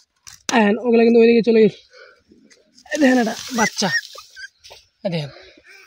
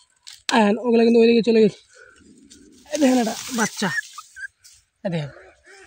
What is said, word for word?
আর ওগুলো কিন্তু ওইদিকে চলে গেছে। দেখেন এটা বাচ্চা, দেখেন